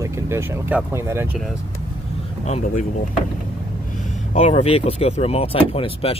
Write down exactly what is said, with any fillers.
condition. Look how clean that engine is. Unbelievable. All of our vehicles go through a multi-point inspection.